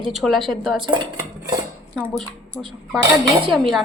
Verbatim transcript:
যে ছোলা সেদ্ধ আছে, না বসো বসো, বাটা দিয়েছি আমি।